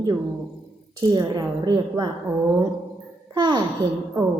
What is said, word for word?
อยู่ที่เราเรียกว่าโอ่งถ้าเห็นโอ่ง